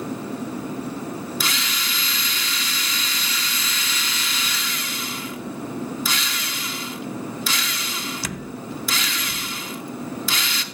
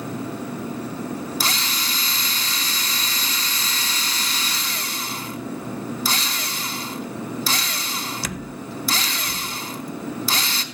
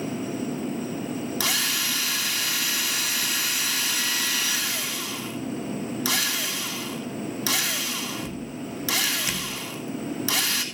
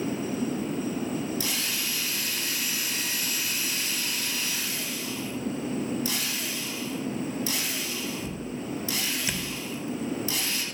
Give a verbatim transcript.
(no speech)